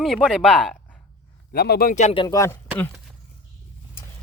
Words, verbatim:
มีบ่ได้บ้าแล้วมาเบิ่งจันกันก่อน